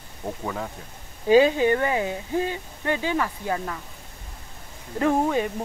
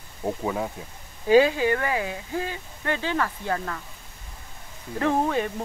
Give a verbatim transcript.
okuona atia ehe we hi nende na ciana riu